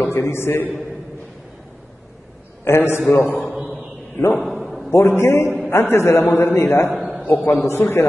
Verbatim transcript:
Lo que dice Ernst Bloch. No. ¿Por qué antes de la modernidad o cuando surge la